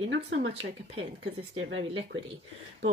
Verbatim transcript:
not so much like a pen because it's still very liquidy, but